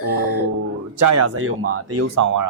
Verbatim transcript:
ဟိုကြာရစရုံမှာတရုပ်ဆောင်ရတာ